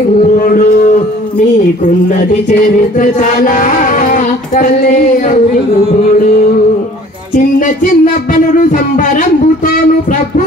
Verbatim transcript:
నీకున్నది చరిత్ర చాలా తల్లి చిన్న చిన్న పనులు సంబరంబుతోను ప్రభు